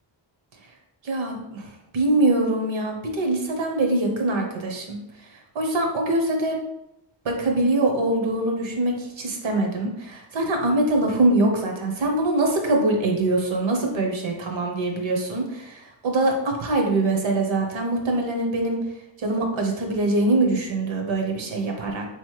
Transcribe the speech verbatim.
Ya, bilmiyorum ya. Bir de liseden beri yakın arkadaşım. O yüzden o gözle de bakabiliyor olduğunu düşünmek hiç istemedim. Zaten Ahmet'e lafım yok zaten. Sen bunu nasıl kabul ediyorsun? Nasıl böyle bir şey tamam diyebiliyorsun? O da apayrı bir mesele zaten. Muhtemelen benim canımı acıtabileceğini mi düşündü böyle bir şey yaparak?